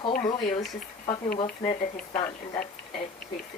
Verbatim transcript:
whole movie, it was just fucking Will Smith and his son, and that's it, basically.